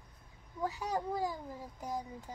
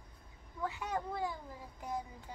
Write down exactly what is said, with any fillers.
Waxay u leeyahay